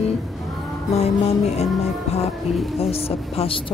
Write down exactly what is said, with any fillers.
My mommy and my papi as a pastor.